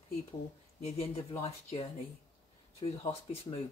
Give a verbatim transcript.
people near the end of life's journey through the hospice movement.